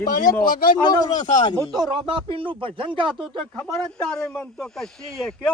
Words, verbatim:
હું તો રોબાપીર નું ભજન ગાતો તો ખબર જ તારે મન તો કશી